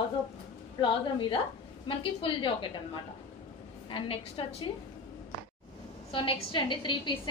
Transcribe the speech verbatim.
Palazzo palazzo మీద మనకి full jacket అనమాట. అండ్ నెక్స్ట్ వచ్చి సో నెక్స్ట్ అండి త్రీ పీస్